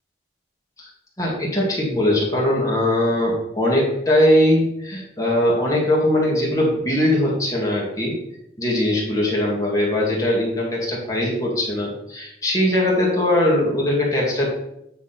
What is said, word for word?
হ্যাঁ, এটা ঠিক বলেছো। কারণ আহ, অনেকটাই আহ, অনেক রকম মানে যেগুলো বিল্ড হচ্ছে না আর কি, যে জিনিসগুলো সেরকম ভাবে বা যেটার ইনকাম ট্যাক্সটা ফাইল করছে না, সেই জায়গাতে তো আর ওদেরকে ট্যাক্সটা